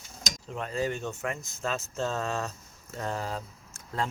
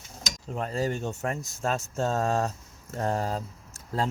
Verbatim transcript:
Right, there we go, friends. That's the uh, lamb